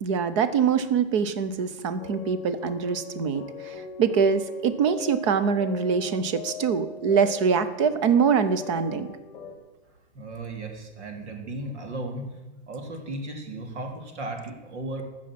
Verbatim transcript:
Yeah, that emotional patience is something people underestimate because it makes you calmer in relationships too, less reactive and more understanding. Uh, yes, and uh, being alone also teaches you how to start over